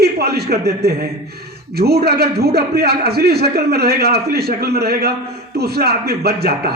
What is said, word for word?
Polish कर देते हैं। झूठ अगर झूठ अपनी असली शक्ल में रहेगा, असली शक्ल में रहेगा तो उससे आदमी बच जाता है।